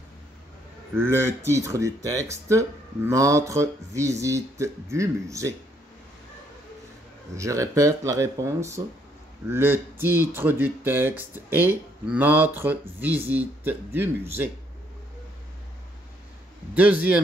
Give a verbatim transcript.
Le titre du texte, notre visite du musée. Je répète la réponse. Le titre du texte est notre visite du musée. Deuxième